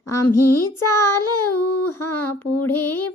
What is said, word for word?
आम्ही चालवू हा पुढे